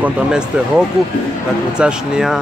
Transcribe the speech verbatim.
קונטרמסטר הוקו, והקבוצה השנייה